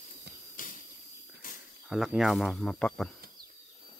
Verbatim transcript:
halak nya mà mà pak pan